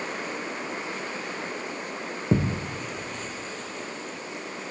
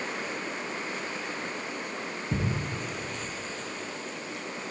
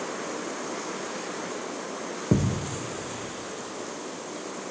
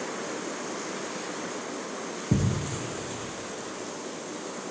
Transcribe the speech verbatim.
(no speech)